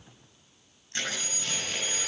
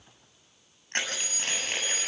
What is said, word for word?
(no speech)